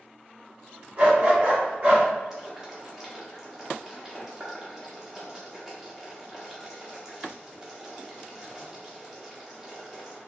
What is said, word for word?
(no speech)